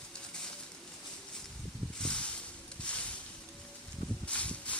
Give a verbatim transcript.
(no speech)